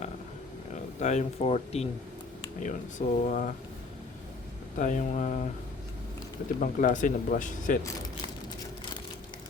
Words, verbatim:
Uh, meron tayong fourteen. Ayun. So, uh, tayong uh, iba't ibang klase na brush set.